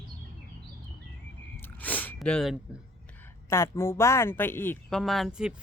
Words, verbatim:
เดินตัดหมู่บ้านไปอีกประมาณสิบ